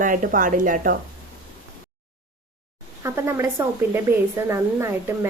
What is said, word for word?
പാടില്ല കേട്ടോ. അപ്പൊ നമ്മുടെ സോപ്പിന്റെ ബേസ് നന്നായിട്ട്